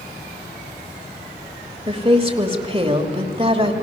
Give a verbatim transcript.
Her face was pale, but that I